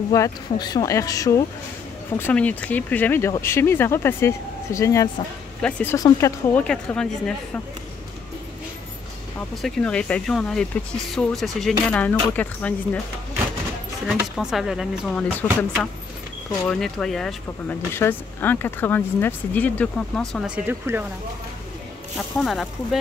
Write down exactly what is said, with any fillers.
Watt, fonction air chaud, fonction minuterie, plus jamais de chemise à repasser. C'est génial ça. Là c'est soixante-quatre euros quatre-vingt-dix-neuf. Alors pour ceux qui n'auraient pas vu, on a les petits seaux, ça c'est génial à un euro quatre-vingt-dix-neuf. C'est indispensable à la maison, les seaux comme ça, pour nettoyage, pour pas mal de choses. un euro quatre-vingt-dix-neuf, c'est dix litres de contenance, on a ces deux couleurs là. Après on a la poubelle.